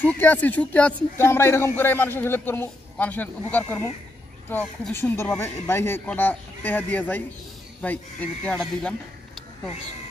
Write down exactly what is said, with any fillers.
সুখে আছি সুখে আছি তো আমরা এরকম করে মানুষের হেল্প করবো, মানুষের উপকার করবো। তো খুবই সুন্দরভাবে বাইরে কটা টেহা দিয়ে যাই ভাই, এই যে টেহাটা দিলাম। তো